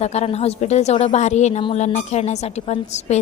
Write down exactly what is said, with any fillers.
कारण हॉस्पिटल जेवढं भारी आहे ना, मुलांना खेळण्यासाठी पण स्पेस